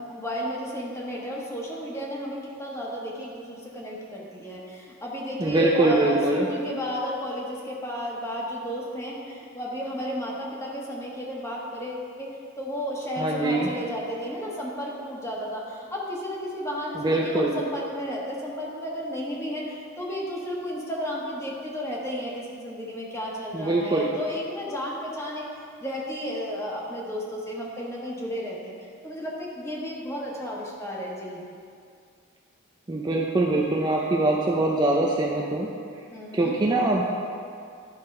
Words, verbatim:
Mobile में जैसे internet है और सोशल मीडिया ने हमें कितना ज़्यादा देखिए एक दूसरे से कनेक्ट कर दिया है। अभी देखिए बिल्कुल, अ, बिल्कुल। स्कूल के बाद और कॉलेजेस के पा बाद जो दोस्त हैं, वो अभी हमारे माता-पिता के समय की अगर बात करें, तो वो शहर हाँ से बाहर जी। चले जाते थे, है ना? संपर्क टूट जाता था। अब किसी न किसी बहाने से देखिए हम बिल्कुल। संपर्क में रहते हैं, संपर्क में अगर नहीं भी हैं, तो भी एक-दूसरे को इंस्टाग्राम पे देखते तो रहते ही हैं, किसकी ज़िंदगी में क्या चल रहा है। बिल्कुल। तो एक ना जान-पहचान एक रहती है अ, अपने दोस्तों से, हम कहीं न कहीं जुड़े रहते हैं। तो मुझे लगता है कि ये भी एक बहुत अच्छा आविष्कार है। जी। बिल्कुल, बिल्कुल, मैं आपकी बात से बहुत ज़्यादा सहमत हूँ, हुँ, हुँ। क्योंकि ना अब